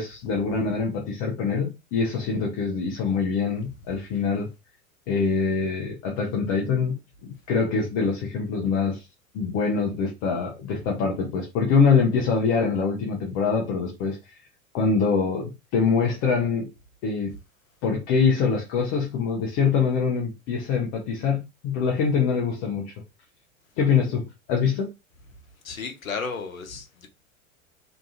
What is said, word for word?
de alguna manera empatizar con él, y eso siento que hizo muy bien al final eh, Attack on Titan. Creo que es de los ejemplos más buenos de esta, de esta parte, pues, porque uno lo empieza a odiar en la última temporada, pero después cuando te muestran eh, por qué hizo las cosas, como de cierta manera uno empieza a empatizar, pero a la gente no le gusta mucho. ¿Qué opinas tú? ¿Has visto? Sí, claro, es...